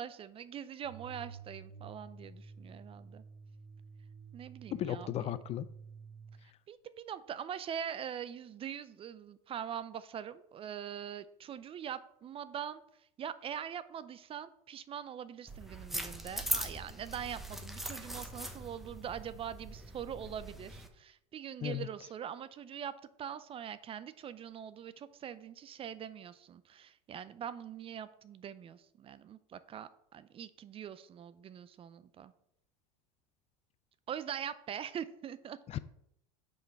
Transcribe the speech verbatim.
arkadaşlarımla gezeceğim, o yaştayım falan diye düşünüyor herhalde. Ne bileyim Bir ya. noktada haklı. Bir, bir nokta ama şeye yüzde yüz parmağımı basarım. E, çocuğu yapmadan, ya eğer yapmadıysan pişman olabilirsin günün birinde. Aa ya neden yapmadım? Bir çocuğum olsa nasıl olurdu acaba diye bir soru olabilir. Bir gün gelir o Evet. soru ama çocuğu yaptıktan sonra, yani kendi çocuğun olduğu ve çok sevdiğin için şey demiyorsun. Yani ben bunu niye yaptım demiyorsun. Yani mutlaka hani iyi ki diyorsun o günün sonunda. O yüzden yap be.